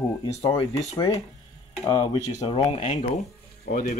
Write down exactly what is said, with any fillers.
to install it this way, uh, which is the wrong angle, or they